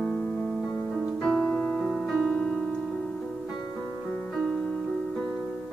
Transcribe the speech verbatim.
(no speech)